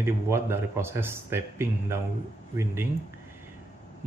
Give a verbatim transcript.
dibuat dari proses stepping dan winding.